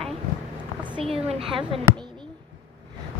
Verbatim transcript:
I'll see you in heaven, maybe.